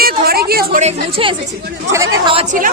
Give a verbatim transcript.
ঘরে গিয়ে ঝরে মুছে এসেছি, ছেলেকে খাওয়াচ্ছিলাম।